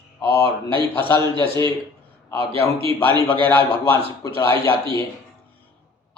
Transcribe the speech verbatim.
और नई फसल जैसे गेहूं की बाली वगैरह भगवान शिव को चढ़ाई जाती है।